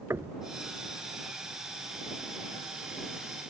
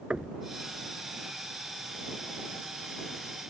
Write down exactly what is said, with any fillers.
(no speech)